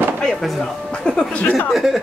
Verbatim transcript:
哎呀，不知道，不知道。